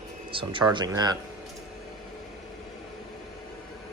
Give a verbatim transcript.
So I'm charging that.